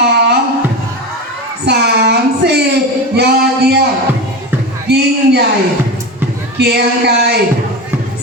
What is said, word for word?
สองสามสี่ยอดเยี่ยมยิ่งใหญ่เกรียงไกร